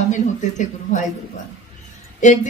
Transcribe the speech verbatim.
शामिल होते थे गुरु भाई गुरु भाई। एक दिन